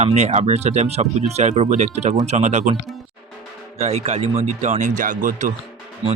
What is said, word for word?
সামনে আপনার সাথে আমি সব কিছু শেয়ার করবো, দেখতে থাকুন, সঙ্গে থাকুন। এই কালী মন্দিরটা অনেক জাগ্রত